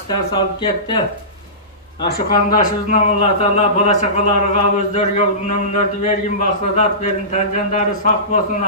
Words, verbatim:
Salıb getdi. Şu qardaşımızla Allah Teala bala çakaları qavuzdur, yol nömrələri vergin, baxsadat verin, tərcənləri sağ olsun.